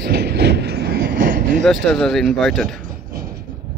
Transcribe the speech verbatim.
Investors are invited.